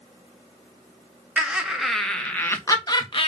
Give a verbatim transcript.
(no speech)